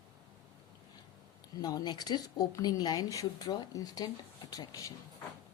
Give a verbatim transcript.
Now next is opening line should draw instant attraction.